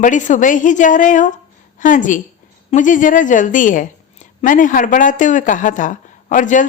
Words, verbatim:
बड़ी सुबह ही जा रहे हो? हाँ जी, मुझे ज़रा जल्दी है, मैंने हड़बड़ाते हुए कहा था और जल्द